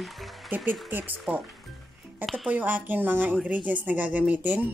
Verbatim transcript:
tipid tips po. Ito po yung akin mga ingredients na gagamitin.